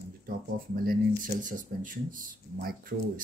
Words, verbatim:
on the top of melanin cell suspensions, micro